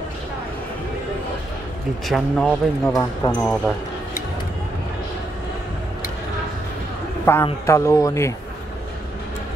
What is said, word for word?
diciannove e novantanove. Pantaloni